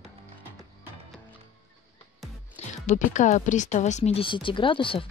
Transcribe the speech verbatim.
Выпекаю при ста восьмидесяти градусах